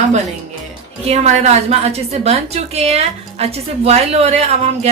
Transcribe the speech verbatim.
बनेंगे कि हमारे राजमा अच्छे से बन चुके हैं, अच्छे से बॉईल हो रहे हैं। अब हम